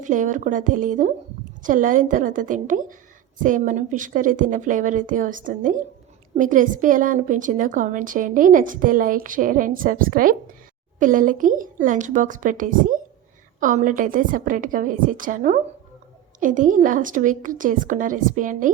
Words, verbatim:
Flavour కూడా తెలియదు. చల్లారిన తర్వాత తింటే సేమ్ మనం ఫిష్ కర్రీ తిన్న ఫ్లేవర్ అయితే వస్తుంది. మీకు రెసిపీ ఎలా అనిపించిందో కామెంట్ చేయండి. నచ్చితే లైక్, షేర్ అండ్ సబ్స్క్రైబ్. పిల్లలకి లంచ్ బాక్స్ పెట్టేసి ఆమ్లెట్ అయితే సపరేట్గా వేసి ఇచ్చాను. ఇది లాస్ట్ వీక్ చేసుకున్న రెసిపీ అండి.